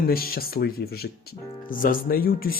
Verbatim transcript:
нещасливі в житті, зазнають усі